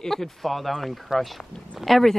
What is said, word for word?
It could fall down and crush everything.